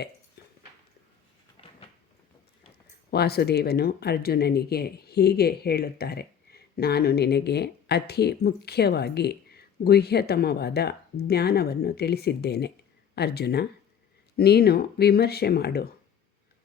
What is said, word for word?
ವಾಸುದೇವನು ಅರ್ಜುನನಿಗೆ ಹೀಗೆ ಹೇಳುತ್ತಾರೆ, ನಾನು ನಿನಗೆ ಅತಿ ಮುಖ್ಯವಾಗಿ ಗುಹ್ಯತಮವಾದ ಜ್ಞಾನವನ್ನು ತಿಳಿಸಿದ್ದೇನೆ. ಅರ್ಜುನ, ನೀನು ವಿಮರ್ಶೆ ಮಾಡು.